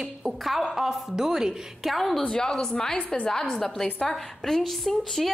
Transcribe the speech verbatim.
o Call of Duty, que é um dos jogos mais pesados da Play Store, pra gente sentir